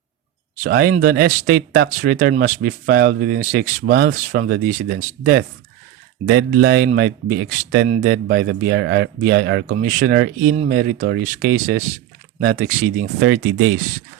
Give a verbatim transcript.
So ayon doon, estate tax return must be filed within six months from the decedent's death. Deadline might be extended by the B I R Commissioner in meritorious cases not exceeding thirty days.